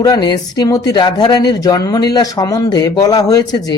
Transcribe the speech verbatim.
পুরাণে শ্রীমতী রাধারানীর জন্মলীলা সম্বন্ধে বলা হয়েছে যে